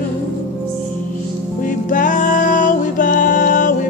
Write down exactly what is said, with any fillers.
We bow, we bow.